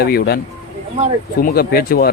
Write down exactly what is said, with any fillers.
உதவியுடன் சுமூக பேச்சுவார்த்தை